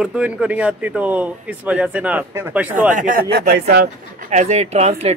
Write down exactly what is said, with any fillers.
उर्दू इनको नहीं आती तो इस वजह से ना पश्तो आती है। तो ये भाई साहब एज ए ट्रांसलेटर